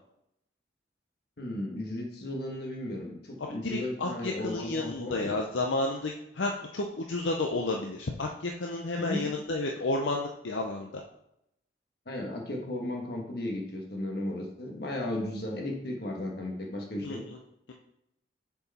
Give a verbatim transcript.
Hmm, ücretsiz olanını bilmiyorum. Çok Abi direkt ucuza bir tane Akyaka'nın orman kampı yanında var ya. ya. Zamanında ha çok ucuza da olabilir. Akyaka'nın Hı hemen hı. yanında, evet, ormanlık bir alanda. Aynen, Akyaka Orman Kampı diye geçiyor sanırım orası. Bayağı ucuza. Elektrik var zaten bir tek, başka bir Hı şey yok. hı.